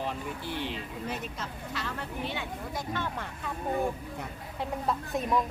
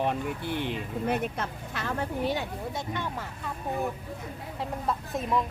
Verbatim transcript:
ตอนไว้ที่คุณแม่จะกลับเช้าไหมพรุ่งนี้แหละเดี๋ยวได้ข้าวหมากข้าวปูให้มันแบบสี่โมง